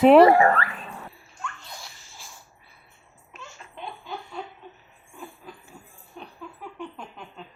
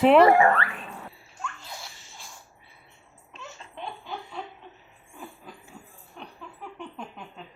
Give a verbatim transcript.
সাথে